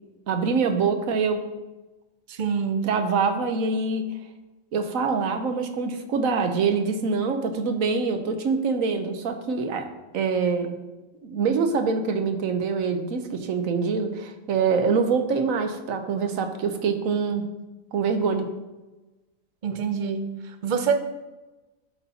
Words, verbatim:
abrir minha boca, eu Sim. travava e aí eu falava, mas com dificuldade. Ele disse: Não, tá tudo bem, eu tô te entendendo. Só que, é, mesmo sabendo que ele me entendeu e ele disse que tinha entendido, é, eu não voltei mais para conversar, porque eu fiquei com, com vergonha. Entendi. Você